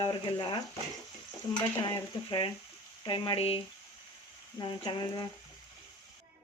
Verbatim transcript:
ಅವ್ರಿಗೆಲ್ಲ ತುಂಬ ಚೆನ್ನಾಗಿರುತ್ತೆ ಫ್ರೆಂಡ್, ಟ್ರೈ ಮಾಡಿ. ನನ್ನ ಚಾನಲ್ನ